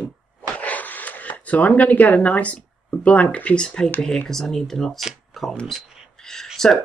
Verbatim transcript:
So I'm going to get a nice blank piece of paper here because I need the lots of columns. So